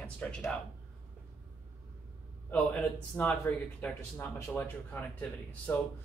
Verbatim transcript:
can't stretch it out. Oh, and it's not a very good conductor, so not much electrical conductivity. So